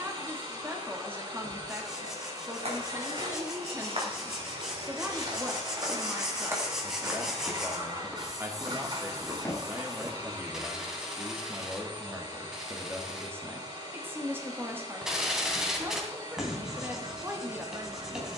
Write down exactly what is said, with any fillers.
have this purple as a common factor, so infinity can be. So that is what in my class. That's the problem. I cannot say this because I am like Kabila. Use my work marker so it doesn't get snapped. It's Mister Forrest Park. No, should I have quite a bit of